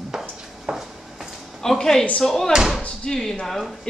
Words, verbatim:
Okay, so all I've got to do, you know, is